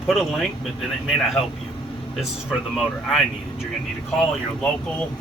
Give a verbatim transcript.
put a link, but then it may not help you. This is for the motor I needed. You're going to need to call your local